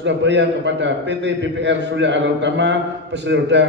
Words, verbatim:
Surabaya kepada P T B P R Surya Arya Utama Peseri Roda